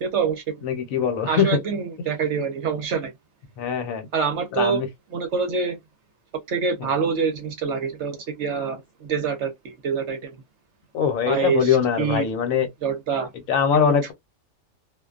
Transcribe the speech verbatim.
সে তো অবশ্যই, নাকি কি বলো? আসো একদিন দেখাই দিবানি, সমস্যা নাই। হ্যাঁ হ্যাঁ। আর আমার তা তো আমি মনে করো যে সব থেকে ভালো যে জিনিসটা লাগে সেটা হচ্ছে গিয়া ডেজার্ট আর কি, ডেজার্ট আইটেম, ও এটা পায়েস, বলিও না আর ভাই, ক্ষীর, মানে জর্দা, এটা আমার এগুলো অনেক